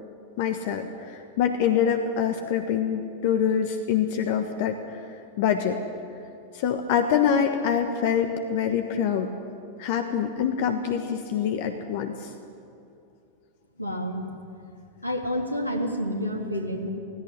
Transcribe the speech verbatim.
myself, but ended up uh, scrapping doodles instead of that budget. So at the night, I felt very proud, happy, and completely silly at once. Wow. I also had a similar feeling